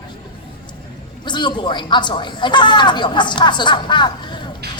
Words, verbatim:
It was a little boring. I'm sorry. I have to be honest. I'm so sorry.